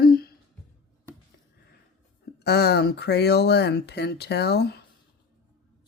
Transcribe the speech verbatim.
um, Crayola and Pentel.